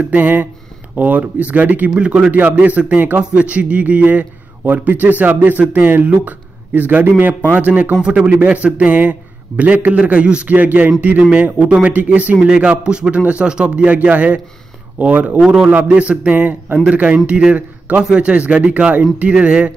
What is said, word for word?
सकते हैं। और इस गाड़ी की बिल्ड क्वालिटी आप देख सकते हैं काफ़ी अच्छी दी गई है। और पीछे से आप देख सकते हैं लुक, इस गाड़ी में पाँच जने कंफर्टेबली बैठ सकते हैं। ब्लैक कलर का यूज़ किया गया इंटीरियर में। ऑटोमेटिक एसी मिलेगा, पुश बटन स्टार्ट स्टॉप दिया गया है। और ओवरऑल आप देख सकते हैं अंदर का इंटीरियर काफ़ी अच्छा इस गाड़ी का इंटीरियर है।